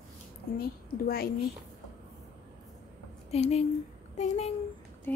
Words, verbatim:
ini dua ini, teng teng teng teng.